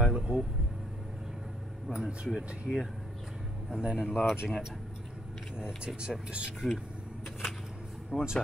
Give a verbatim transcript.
pilot hole running through it here, and then enlarging it uh, takes out the screw. Once I